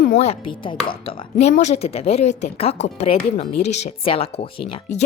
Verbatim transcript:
Moja pita je gotova. Ne možete da verujete kako predivno miriše cela kuhinja.